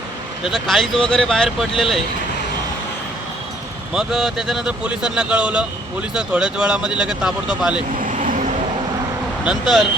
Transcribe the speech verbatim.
त्याचं काळीज वगैरे बाहेर पडलेलं आहे। मग त्याच्यानंतर पोलिसांना कळवलं, पोलिस थोड्याच वेळामध्ये लगेच ताबडतोब आले। नंतर